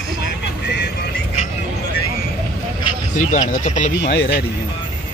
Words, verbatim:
तेरी बहन का चप्पल भी मैं रह रही है।